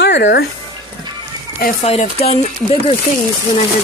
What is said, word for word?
harder if I'd have done bigger things when I had